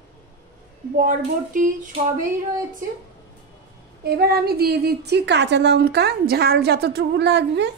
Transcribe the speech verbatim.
বরবটি সবই রয়েছে। এবার আমি দিয়ে দিচ্ছি কাঁচা লঙ্কা, ঝাল যতটুকু লাগবে।